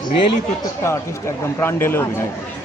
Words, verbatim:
Really প্রত্যেকটা artist একদম প্রাণ ঢেলে অভিনয় করে।